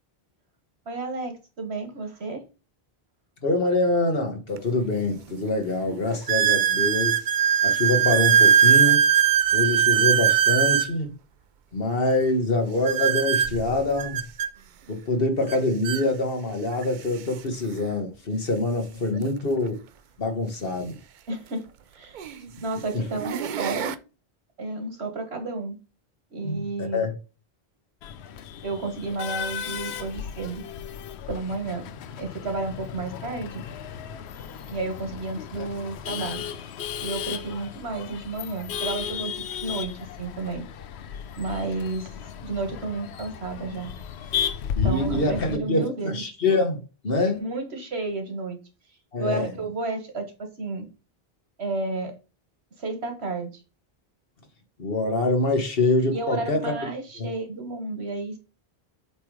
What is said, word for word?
Oi, Alex, tudo bem com você? Oi, Mariana, tá tudo bem, tudo legal, graças a Deus. A chuva parou um pouquinho, hoje choveu bastante, mas agora deu uma estiada. Vou poder ir para academia, dar uma malhada que eu estou precisando. Fim de semana foi muito bagunçado. Nossa, aqui tá um sol, é um sol para cada um. E eu consegui malhar hoje, hoje cedo, pela manhã. Eu fui trabalhar um pouco mais tarde, e aí eu consegui antes do trabalho. E eu prefiro muito mais ir de manhã. Geralmente eu vou de noite, assim, também. Mas de noite eu tô muito cansada já. Então E, eu e a prefiro academia mil fica vezes. cheia, né? Muito cheia de noite. O horário que É, eu vou é, é, tipo assim, seis da tarde. o horário mais cheio de E é o horário qualquer mais academia. cheio do mundo. E aí